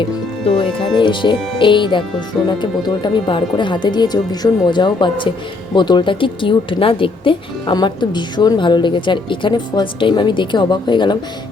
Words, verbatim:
তো এখানে এসে এই দেখো সোনাকে বোতলটা আমি বার করে হাতে দিয়েছি, ও ভীষণ মজাও পাচ্ছে। বোতলটা কি কিউট না দেখতে, আমার তো ভীষণ ভালো লেগেছে। আর এখানে ফার্স্ট টাইম আমি দেখে অবাক হয়ে গেলাম